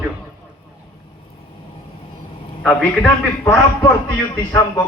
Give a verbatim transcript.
তা বিজ্ঞান বি बराबर दियो दिशा